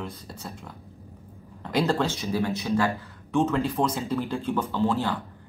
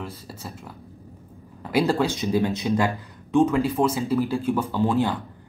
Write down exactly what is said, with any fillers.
et cetera. Now, in the question, they mentioned that two hundred twenty-four centimeter cube of ammonia